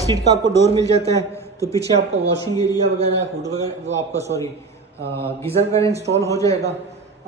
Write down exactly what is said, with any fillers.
Seat का आपको door मिल जाता है, तो पीछे आपका वॉशिंग एरिया वगैरह हुड वगैरह वो आपका सॉरी गीजर वगैरह इंस्टॉल हो जाएगा।